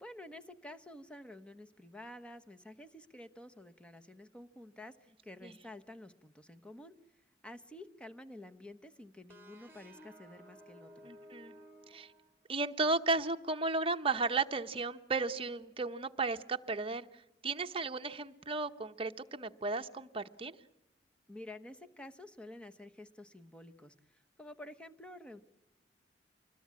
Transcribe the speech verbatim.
Bueno, en ese caso usan reuniones privadas, mensajes discretos o declaraciones conjuntas que Sí. resaltan los puntos en común. Así calman el ambiente sin que ninguno parezca ceder más que el otro. Ujú. Y en todo caso, ¿cómo logran bajar la tensión, pero sin que uno parezca perder? ¿Tienes algún ejemplo concreto que me puedas compartir? Mira, en ese caso suelen hacer gestos simbólicos, como por ejemplo